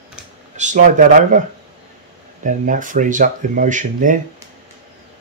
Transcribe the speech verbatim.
Slide that over, then that frees up the motion there.